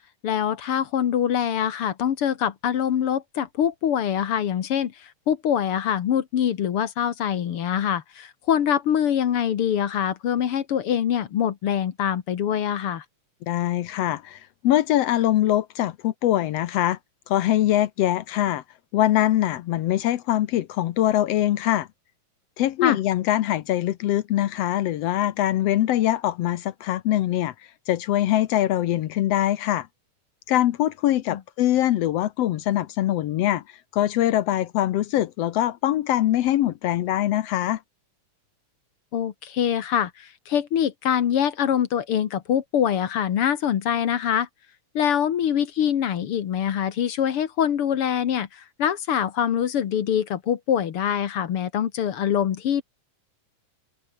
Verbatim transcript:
แล้วถ้าคนดูแลอะค่ะต้องเจอกับอารมณ์ลบจากผู้ป่วยอะค่ะอย่างเช่นผู้ป่วยอะค่ะหงุดหงิดหรือว่าเศร้าใจอย่างเงี้ยค่ะควรรับมือยังไงดีอะคะเพื่อไม่ให้ตัวเองเนี่ยหมดแรงตามไปด้วยอะค่ะได้ค่ะเมื่อเจออารมณ์ลบจากผู้ป่วยนะคะก็ให้แยกแยะค่ะว่านั่นน่ะมันไม่ใช่ความผิดของตัวเราเองค่ะเทคนิค่ะคอย่างการหายใจลึกๆนะคะหรือว่าการเว้นระยะออกมาสักพักหนึ่งเนี่ยจะช่วยให้ใจเราเย็นขึ้นได้ค่ะการพูดคุยกับเพื่อนหรือว่ากลุ่มสนับสนุนเนี่ยก็ช่วยระบายความรู้สึกแล้วก็ป้องกันไม่ให้หมดแรงได้นะคะ โอเคค่ะเทคนิคการแยกอารมณ์ตัวเองกับผู้ป่วยอะค่ะน่าสนใจนะคะแล้วมีวิธีไหนอีกไหมอะคะที่ช่วยให้คนดูแลเนี่ยรักษาความรู้สึกดีๆกับผู้ป่วยได้ค่ะแม้ต้องเจออารมณ์ที่